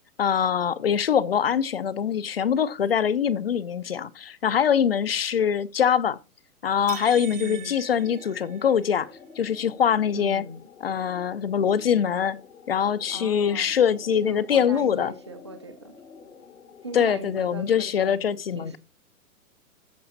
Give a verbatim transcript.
呃，也是网络安全的东西，全部都合在了一门里面讲。然后还有一门是 Java，然后还有一门就是计算机组成构架，就是去画那些呃什么逻辑门，然后去哦，设计那个电我大路的。学学过这个。另外一对对对，我们就个特别学了这几门。